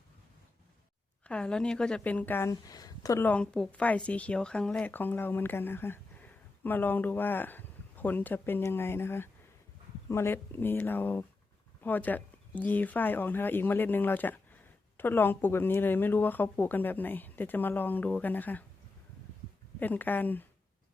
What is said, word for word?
ค่ะแล้วนี่ก็จะเป็นการทดลองปลูกฝ้ายสีเขียวครั้งแรกของเราเหมือนกันนะคะมาลองดูว่าผลจะเป็นยังไงนะคะเมล็ดนี้เราพอจะยีฝ้ายออกนะคะอีกเมล็ดหนึ่งเราจะทดลองปลูกแบบนี้เลยไม่รู้ว่าเขาปลูกกันแบบไหนเดี๋ยวจะมาลองดูกันนะคะเป็นการ